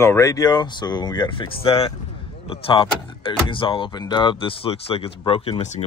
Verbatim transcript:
No radio, so we gotta fix that. The top, everything's all opened up. This looks like it's broken, missing